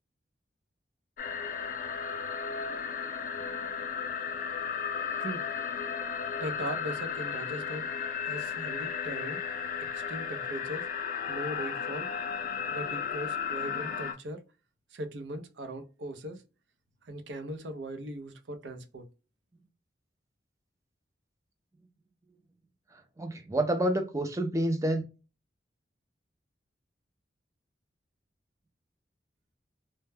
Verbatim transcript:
True. The Thar Desert in Rajasthan has sandy terrain, extreme temperatures, no rainfall, but it boasts vibrant culture, settlements around horses, and camels are widely used for transport. Okay, what about the coastal plains then?